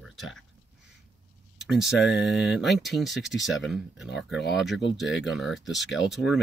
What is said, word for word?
were attacked. In nineteen sixty-seven, an archaeological dig unearthed the skeletal remains